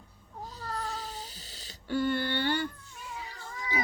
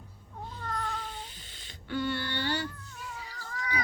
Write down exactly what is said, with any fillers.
อืม